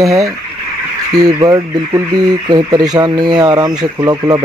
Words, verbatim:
है कि बर्ड बिल्कुल भी कहीं परेशान नहीं है, आराम से खुला खुला